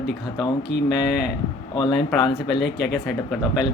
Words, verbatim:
दिखाता हूँ कि मैं ऑनलाइन पढ़ाने से पहले क्या क्या सेटअप करता हूँ। पहले